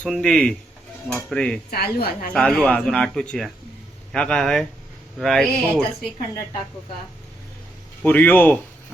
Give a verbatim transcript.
सुंदी बापरे चालू चालू अजून आटूची ह्या काय आहे ड्रायफ्रूट श्रीखंड टाकू का पुरियो